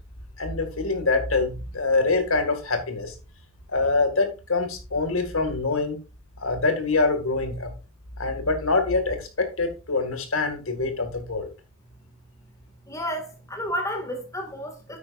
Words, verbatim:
and feeling that uh, uh, rare kind of happiness uh, that comes only from knowing uh, that we are growing up and but not yet expected to understand the weight of the world. Yes, and what I miss the most is